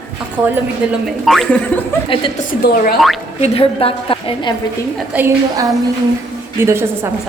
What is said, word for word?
Ako, lamig na lamig. At ito si Dora with her backpack and everything. At ayun yung aming... Di daw siya sasama sa